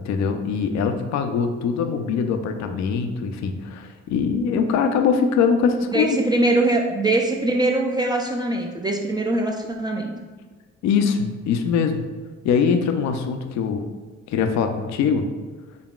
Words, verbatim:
entendeu? E ela que pagou tudo a mobília do apartamento, enfim. E, o cara acabou ficando com essas coisas. Desse primeiro, desse primeiro relacionamento, desse primeiro relacionamento. Isso, isso mesmo. E aí entra num assunto que eu queria falar contigo,